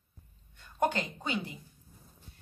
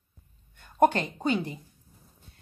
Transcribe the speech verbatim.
Ok, quindi